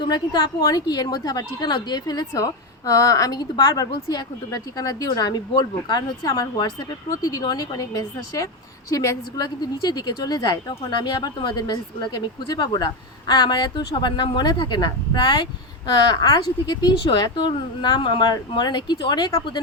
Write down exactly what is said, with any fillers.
তোমরা কিন্তু আপু অনেকেই এর মধ্যে আবার ঠিকানাও দিয়ে ফেলেছো। আমি কিন্তু বারবার বলছি এখন তোমরা ঠিকানা দিও না, আমি বলবো, কারণ হচ্ছে আমার হোয়াটসঅ্যাপে প্রতিদিন অনেক অনেক মেসেজ আসে, সেই মেসেজগুলো কিন্তু নিচের দিকে চলে যায়, তখন আমি আবার তোমাদের মেসেজগুলোকে আমি খুঁজে পাবো না। আর আমার এত সবার নাম মনে থাকে না, প্রায় আড়াইশো থেকে তিনশো এত নাম আমার মনে নেই। কিছু অনেক আপুদের